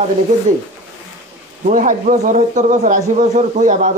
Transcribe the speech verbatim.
দিলে কে দে তুই ষাট বছর সত্তর বছর আশি বছর তুই আবার